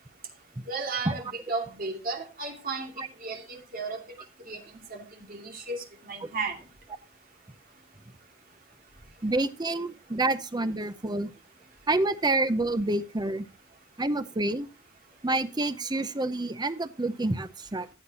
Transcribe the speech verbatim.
Well, I'm a bit of baker. I find it really therapeutic creating something delicious with my hand. Baking? That's wonderful. I'm a terrible baker. I'm afraid. My cakes usually end up looking abstract.